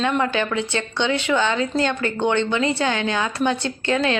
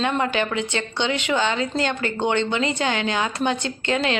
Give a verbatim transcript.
એના માટે આપણે ચેક કરીશું। આ રીતની આપણી ગોળી બની જાય અને હાથમાં ચીપકે નહીં